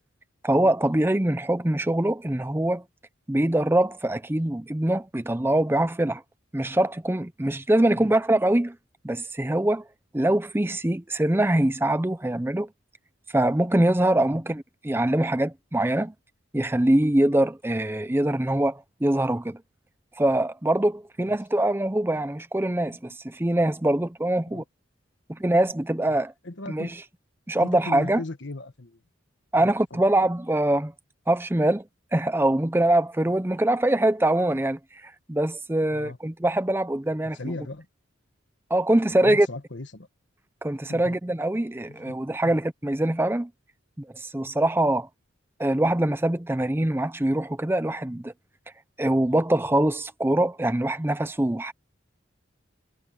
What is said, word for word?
فهو طبيعي من حكم شغله إن هو بيدرب، فأكيد ابنه بيطلعه بيعرف يلعب. مش شرط يكون، مش لازم يكون بيعرف يلعب قوي، بس هو لو في سي سنة هيساعده هيعمله. فممكن يظهر، أو ممكن يعلمه حاجات معينة يخليه يقدر آه، يقدر إن هو يظهر وكده. فبرضه في ناس بتبقى موهوبة، يعني مش كل الناس، بس في ناس برضه بتبقى موهوبة، وفي ناس بتبقى انت بقى كنت مش مش انت أفضل كان حاجة. مركزك ايه بقى في ال- في انا كنت الكوره؟ بلعب آه، هاف شمال او ممكن العب فيرود، ممكن العب في اي حته عموما يعني. بس آه، اه، كنت بحب العب قدام يعني في سريع الهجوم. بقى. اه كنت سريع اه، جدا. سرعات كويسه بقى. كنت سريع مم. جدا قوي، آه، ودي الحاجه اللي كانت مميزاني فعلا. بس بصراحه آه، الواحد لما ساب التمارين وما عادش بيروح وكده، الواحد آه، وبطل خالص كوره، يعني الواحد نفسه